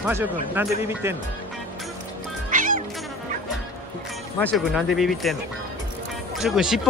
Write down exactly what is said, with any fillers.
マショ君なんでビビってんの？マショ君なんでビビってんの？マショ君尻尾